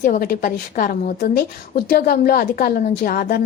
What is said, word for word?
ఒకటి పరిష్కారం అవుతుంది. ఉద్యోగంలో అధికారుల నుంచి ఆదరణ